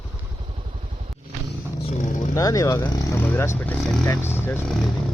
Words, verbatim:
So ನಾನು ಇವಾಗ ನಮ್ಮ ವಿರಾಜಪೇಟೆ ಸೆಂಟ್ ಆ್ಯಂಡ್ಸ್ ಚರ್ಚ್ ಬಂದಿದ್ದೀನಿ.